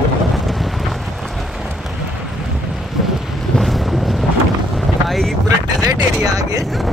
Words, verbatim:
भाई पूरा desert area आ गया।